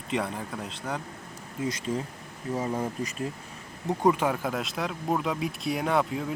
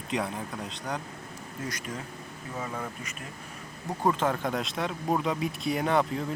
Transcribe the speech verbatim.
düştü yani arkadaşlar. Düştü. Yuvarlanıp düştü. Bu kurt arkadaşlar burada bitkiye ne yapıyor?